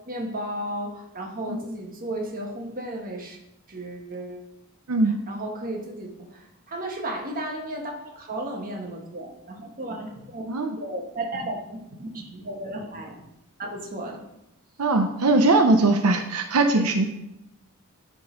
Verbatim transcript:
面包，然后自己做一些烘焙的美食，然嗯。后可以自己做。他们是把意大利面当成烤冷面那么做，然后做完之后啊。有再带点东西吃，我觉得还还不错的。哦，还有这样的做法，还挺神